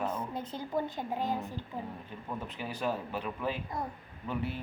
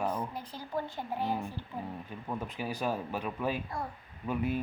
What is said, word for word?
Tao. Nagsilpon siya, dara yung silpon. Hmm, silpon, tapos kanya isa, butterfly. Oh. Bali.